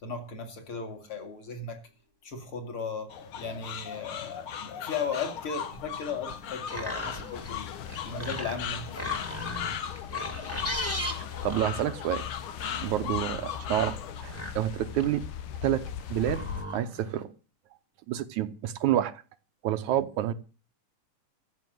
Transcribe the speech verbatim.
تنقي نفسك كده وخ- وذهنك تشوف خضرة يعني. آه، في اوقات كده تحتاج كده، اوقات تحتاج كده، على حسب برضه المزاج العام اللي انت فيه. طب لو هسألك سؤال برضو عشان أعرف، لو هترتب لي ثلاث بلاد عايز تسافرهم تتبسط فيهم، بس تكون لوحدك ولا أصحاب ولا